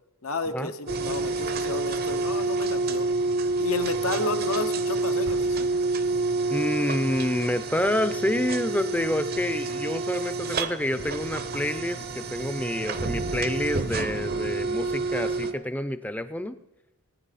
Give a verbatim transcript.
Nada de que siempre no, no, no me latió. ¿Y el metal no, no lo escuchó para hacer ejercicio? Mm, metal, sí, o sea, te digo, es que yo usualmente te cuenta que yo tengo una playlist, que tengo mi, o sea, mi playlist de, de música así que tengo en mi teléfono.